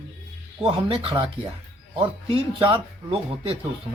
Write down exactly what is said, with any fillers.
को हमने खड़ा किया और तीन चार लोग होते थे उसमें।